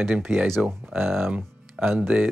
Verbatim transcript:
in Piezo, um, and the